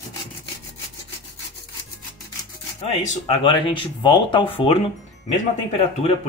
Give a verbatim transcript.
Então é isso, agora a gente volta ao forno, mesma temperatura,